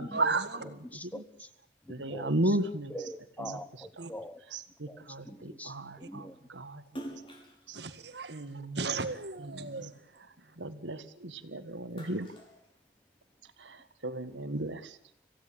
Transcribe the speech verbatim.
They are movements that is of the Spirit because they are of God. Amen. Amen. God bless each and every one of you. So remain blessed.